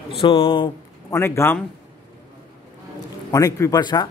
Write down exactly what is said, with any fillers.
so অনেক ঘাম, অনেক পিপাসা,